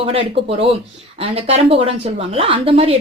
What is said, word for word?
கூட எடுக்க போறோம், அந்த கரும்பு கூடன்னு சொல்லுவாங்களா அந்த மாதிரி